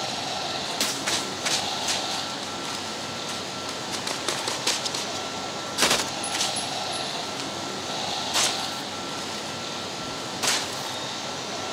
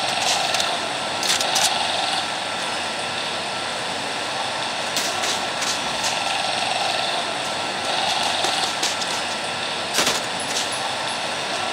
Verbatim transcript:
(no speech)